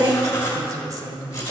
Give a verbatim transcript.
Thank you so much.